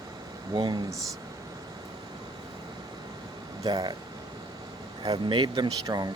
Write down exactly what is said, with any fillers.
wounds that have made them stronger.